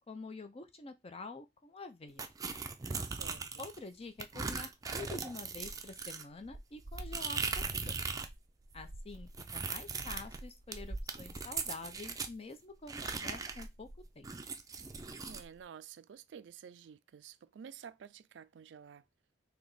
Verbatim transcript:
como iogurte natural com aveia. É, outra dica é cozinhar tudo de uma vez por semana e congelar tudo. Assim, fica mais fácil escolher opções saudáveis, mesmo quando estiver com pouco tempo. É, nossa, gostei dessas dicas. Vou começar a praticar congelar